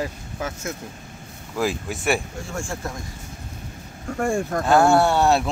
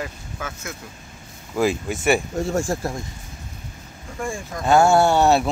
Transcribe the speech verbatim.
পাচ্ছে তো কই হইছে ওই যে ভাই একটা ভাই হ্যাঁ